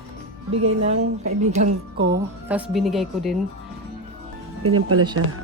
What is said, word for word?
bigay ng kaibigan ko, tapos binigay ko din. Ganyan pala siya.